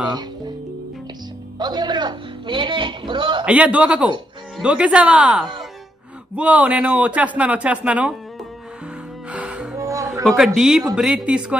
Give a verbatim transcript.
okay bro నేనే bro అయ్యా దూకకు దూకేసావా ఓ నేను వచ్చేస్తున్నాను వచ్చేస్తున్నాను ఒక డీప్ బ్రీత్ తీసుకో